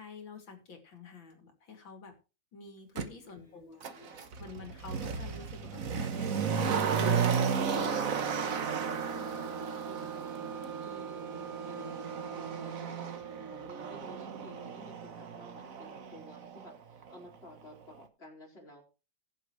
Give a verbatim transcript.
ใช่เราสังเกตห่าง ๆ แบบให้เขาแบบมีพื้นที่ส่วนตัว มัน มัน เขาก็จะรู้สึกว่า ไม่รู้สิ อันนี้ไม่เคยทำ เราแบบเป็นตัวที่แบบเอามาต่อ ๆ ๆ กัน แล้วเสร็จแล้ว